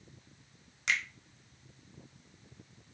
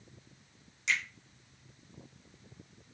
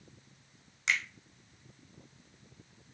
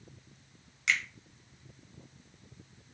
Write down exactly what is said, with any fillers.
(no speech)